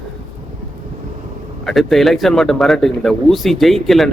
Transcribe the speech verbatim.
அடுத்த எலெக்ஷன் மட்டும் வரட்டு, இந்த ஊசி ஜெயிக்கல